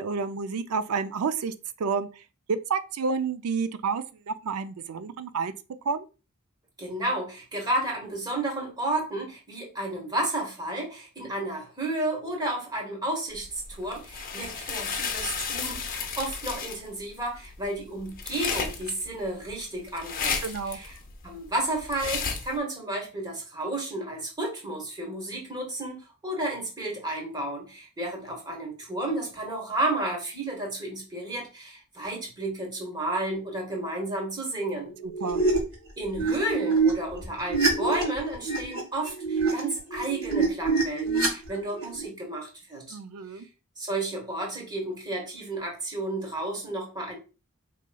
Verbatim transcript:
oder Musik auf einem Aussichtsturm. Gibt es Aktionen, die draußen nochmal einen besonderen Reiz bekommen? Genau, gerade an besonderen Orten wie einem Wasserfall, in einer Höhe oder auf einem Aussichtsturm wird kreatives Tun oft noch intensiver, weil die Umgebung die Sinne richtig anregt. Genau. Am Wasserfall kann man zum Beispiel das Rauschen als Rhythmus für Musik nutzen oder ins Bild einbauen, während auf einem Turm das Panorama viele dazu inspiriert, Weitblicke zu malen oder gemeinsam zu singen. Super. In Höhlen oder unter alten Bäumen entstehen oft ganz eigene Klangwelten, wenn dort Musik gemacht wird. Mhm. Solche Orte geben kreativen Aktionen draußen nochmal ein